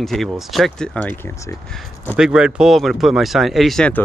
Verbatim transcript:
tables. Check it. Oh, you can't see. A big red pole. I'm going to put my sign, Eddie Santos.